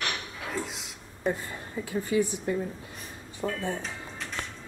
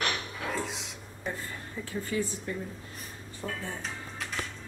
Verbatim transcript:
Peace. It confuses me when it's like that.